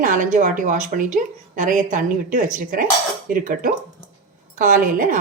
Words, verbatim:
நாலஞ்சு வாட்டி வாஷ் பண்ணிவிட்டு நிறைய தண்ணி விட்டு வச்சுருக்கிறேன். இருக்கட்டும். காலையில் நான்